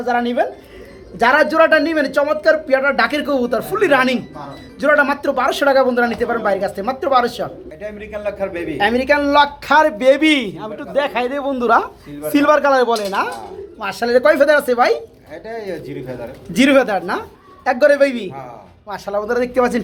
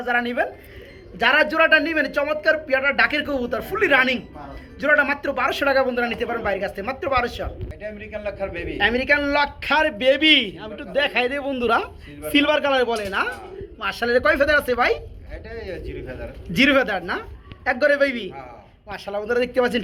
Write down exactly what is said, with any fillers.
যারা নেবেন যারা জোড়াটা নেবেন চমৎকার পিয়াটা ডাকের কবুতর ফুলি রানিং জোড়াটা মাত্র বারোশো টাকা বন্ধুরা নিতে পারেন বাইরের কাছ থেকে মাত্র বারোশো। এটা আমেরিকান লক্ষার বেবি আমেরিকান লক্ষার বেবি আমি একটু দেখাই দেই বন্ধুরা সিলভার কালার বলে না মাশাআল্লাহ। কয় ফেদার আছে ভাই? এটা জিরো ফেদার জিরো ফেদার না একবারে বেবি মাশাআল্লাহ বন্ধুরা দেখতে পাচ্ছেন